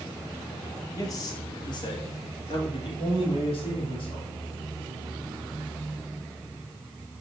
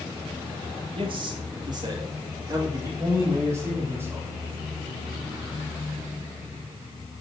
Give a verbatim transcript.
Yes, he said. That would be the only way of saving himself.